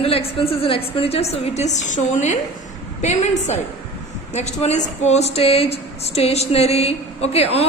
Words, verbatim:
Expenses and expenditures, so it is shown in payment side. Next one is postage, stationery. Okay, all